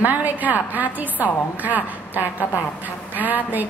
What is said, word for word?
มากเลยค่ะภาพที่สองค่ะกากบาททับภาพเลย